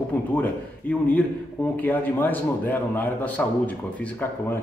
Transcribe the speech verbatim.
acupuntura e unir com o que há de mais moderno na área da saúde, com a física quântica.